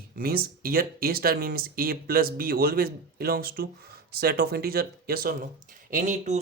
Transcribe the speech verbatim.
Means here A star means A plus B always belongs to set of integer, yes or no? Any two